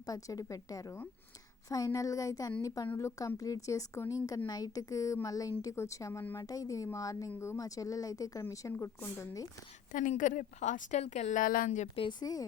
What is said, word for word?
పచ్చడి పెట్టారు. ఫైనల్గా అయితే అన్ని పనులు కంప్లీట్ చేసుకొని ఇంకా నైట్కి మళ్ళీ ఇంటికి వచ్చామన్నమాట. ఇది మార్నింగ్. మా చెల్లెలు అయితే ఇక్కడ మిషన్ కుట్టుకుంటుంది. తను ఇంకా రేపు హాస్టల్కి వెళ్ళాలా అని చెప్పేసి